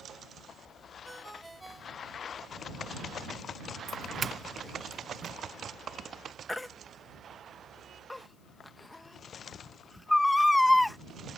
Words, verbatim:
(no speech)